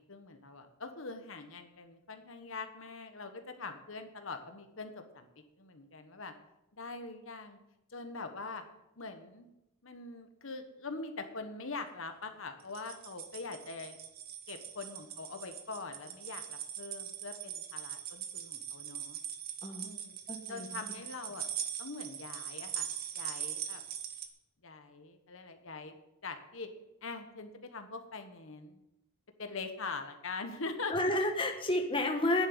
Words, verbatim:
ซึ่งเหมือนเราอะก็คือหางานกันค่อนข้างยากมากเราก็จะถามเพื่อนตลอดว่ามีเพื่อนจบสามปีครึ่งเหมือนกันว่าแบบได้หรือยังจนแบบว่าเหมือนมันคือก็มีแต่คนไม่อยากรับอะค่ะเพราะว่าเขาก็อยากจะเก็บคนของเขาเอาไว้ก่อนแล้วไม่อยากรับเพิ่มเพื่อเป็นภาระต้นทุนของเขาเนาะอ๋ออืมเข้าใจจนทำให้เราอะต้องเหมือนย้ายอะค่ะย้ายแบบย้ายเขาเรียกอะไรย้ายจากที่อาฉันจะไปทำพวกไฟแนนซ์ไปเป็นเลขาแล้วกัน ฉีกแนวมาก